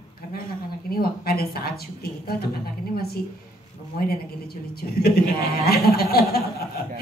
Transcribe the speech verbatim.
Karena anak-anak ini pada saat syuting itu anak-anak ini masih gemoy dan lagi lucu-lucu.